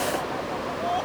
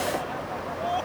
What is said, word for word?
(no speech)